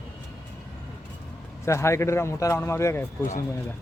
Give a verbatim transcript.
तर हा इकडे मोठा राऊंड मारूया काय पोझिशन बनवायला.